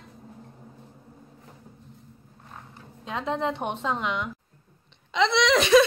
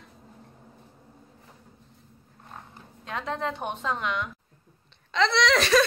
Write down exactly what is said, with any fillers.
给他戴在头上啊，儿子。